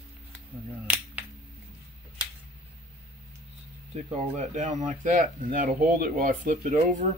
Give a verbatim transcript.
We're going to stick all that down like that, and that'll hold it while I flip it over.